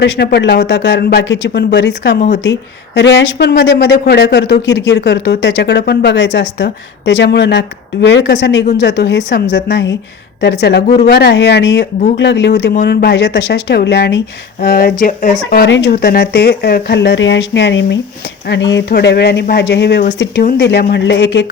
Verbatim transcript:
प्रश्न पडला होता, कारण बाकीची पण बरीच कामं होती. रियांश पण मध्ये मध्ये खोड्या करतो, किरकिर करतो, त्याच्याकडे पण बघायचं असतं. त्याच्यामुळं ना वेळ कसा निघून जातो हे समजत नाही. तर चला, गुरुवार आहे आणि भूक लागली होती म्हणून भाज्या तशाच ठेवल्या आणि जे ऑरेंज होतं ना ते खाल्लं रियांशने आणि मी. आणि थोड्या वेळाने भाज्या हे व्यवस्थित ठेवून दिल्या. म्हणलं एक एक